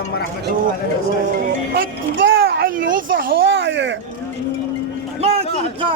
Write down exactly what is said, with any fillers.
اتباع الوفا هوايه ما تنقال.